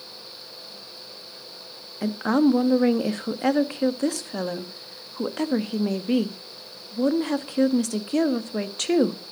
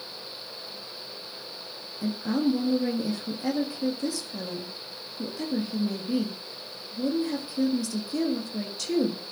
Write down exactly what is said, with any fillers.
And I'm wondering if whoever killed this fellow, whoever he may be, wouldn't have killed Mister Gilverthwaite too.